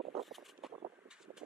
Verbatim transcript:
(no speech)